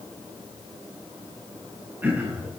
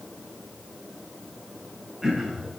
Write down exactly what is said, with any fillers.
(no speech)